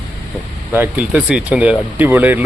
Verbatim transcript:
ബാക്കിലത്തെ സീറ്റും അടിപൊളിയായിട്ടുള്ള